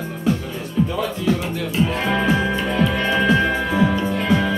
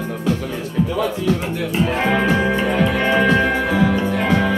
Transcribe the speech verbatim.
Давайте ее